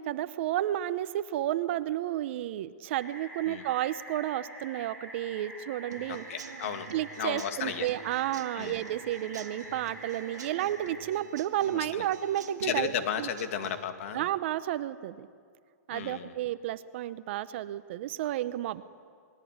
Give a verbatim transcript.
కదా! ఫోను మానేసి ఫోను బదులు ఈ చదువుకునే హ్మ్. టాయ్స్ కూడా వస్తున్నాయి. ఒకటి చూడండి ఓకే. అవును. క్లిక్ అవును. వస్తున్నాయి. చేస్తుంటే ఆ! హ్మ్. ఏబీసీడీలని, పాటలని ఇలాంటివి ఇచ్చినప్పుడు వాళ్ళ మైండ్ వస్తున్నాయి. ఆటోమేటిక్‌గా డైవర్ట్ చదివిద్దా బా అవుతుంది. చదివిద్దా మరి ఆ పాప? ఆ! బా చదువుతది. హ్మ్. అదొకటి ప్లస్ పాయింట్ బా చదువుతది. సో, ఇంక మొబ్